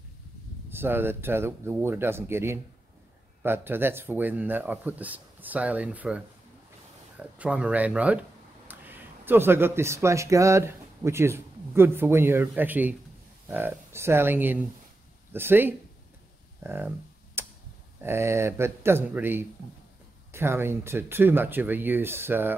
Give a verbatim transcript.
so that uh, the, the water doesn't get in. But uh, that's for when uh, I put the sail in for uh, Trimaran Road. It's also got this splash guard, which is good for when you're actually uh, sailing in the sea, um, uh, but doesn't really come into too much of a use uh,